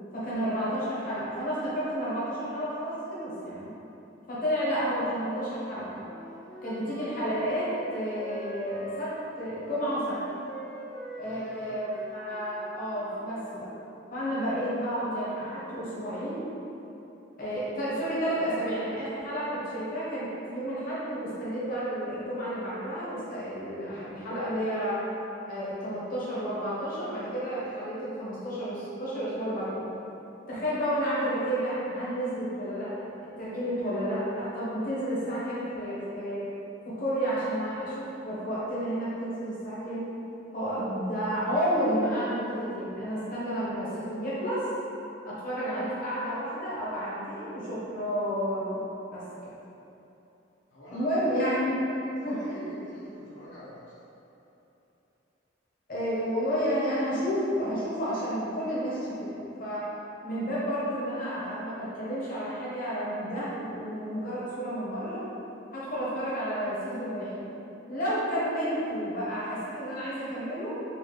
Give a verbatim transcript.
فكان أربعتاشر حلقة، فأنا افتكرت إن أربعتاشر حلقة خلاص خلص يعني، فطلع لأ هو تمنتاشر حلقة. كانت بتيجي الحلقات آه، سبت جمعة وسبت. آه، ف اه بس بقى، فأنا بقيت بقعد يعني قعدت أسبوعين، آه، تا- سوري تلات أسابيع، يعني آخر حلقة كنت شايفاها كانت يوم الأحد، واستنيت بقى الجمعة اللي بعدها واست... ال- الحلقة اللي هي آه، تمنتاشر و14، بعد كده اتحولت ل خمستاشر وال ستاشر الأسبوع اللي بعدهم. تخيل بقى وانا قاعده بتابع هل نزلت ولا لا، اترجمت ولا لا، طب بتنزل الساعه كام في في في كوريا، عشان اشوف في وقتنا هنا بتنزل الساعه كام. اه ده عمري ما اعمل كده تاني، انا استنى لما السيزون يخلص اتفرج عليه في قعده واحده او قعدتين وشكرا، بس كده. هو انا المهم يعني. صراحه يوم يوم ما بتتفرج على مسلسل. آه والله يعني انا هشوفه هشوفه عشان كل الناس شافته، فمن باب برضو ان انا ما بتكلمش على حاجة جهل ومن مجرد صورة من بره، هدخل اتفرج على سيزون واحد. لو كملته بقى حسيت ان انا عايزة اكمله